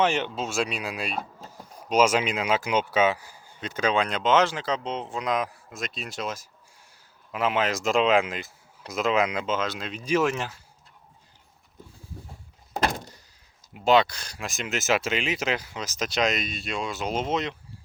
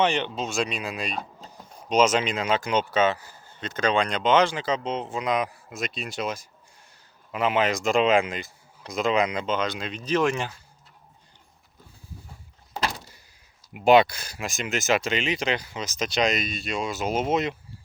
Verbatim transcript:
Був замінений, була замінена кнопка відкривання багажника, бо вона закінчилась. Вона має здоровенний, здоровенне багажне відділення. Бак на сімдесят три літри, вистачає його з головою.